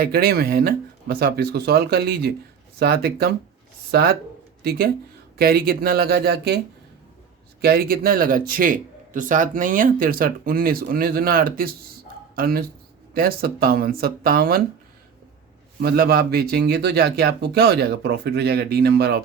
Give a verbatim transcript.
सैकड़े में है ना, बस आप इसको सॉल्व कर लीजिए। सात एकम सात, ठीक है। कैरी कितना लगा जाके, कैरी कितना लगा छः, तो सात नहीं है तिरसठ, उन्नीस, उन्नीस दुना अड़तीस, उन्नीस सत्तावन, सत्तावन मतलब आप बेचेंगे तो जाके आपको क्या हो जाएगा, प्रॉफिट हो जाएगा। D number option